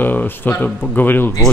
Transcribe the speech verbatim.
что-то говорил.